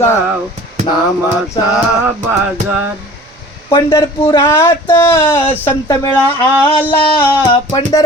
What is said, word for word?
नामाचा बाजार. पंढरपुरात संत मेळा आला. पंढर